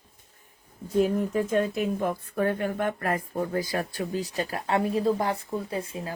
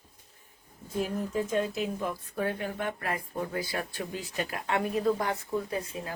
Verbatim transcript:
যে নিতে চাও এটা ইনবক্স করে ফেলবা, প্রাইস পড়বে সাতশো বিশ টাকা। আমি কিন্তু ভাঁজ খুলতেছি না,